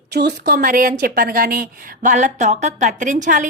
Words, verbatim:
చూసుకో మరి అని చెప్పాను. కానీ వాళ్ళ తోక కత్తిరించాలి